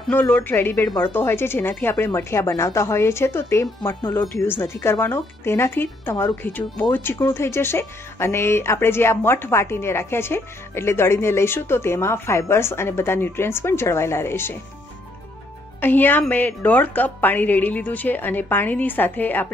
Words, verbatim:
મઠનો લોટ readymade મળતો હોય છે, જેનાથી આપણે મઠિયા બનાવતા હોઈએ છીએ, તો તે મઠનો લોટ યુઝ નથી કરવાનો. તેનાથી તમારું ખીચું બહુ જ ચીકણું થઈ જશે. અને આપણે જે આ મઠ વાટીને રાખ્યા છે એટલે દળીને લઈશું તો તેમાં ફાઇબર્સ અને બધા ન્યુટ્રિયન્ટ્સ પણ જળવાયેલા રહેશે. અહીંયા મેં દોઢ કપ પાણી રેડી લીધું છે અને પાણીની સાથે આપણે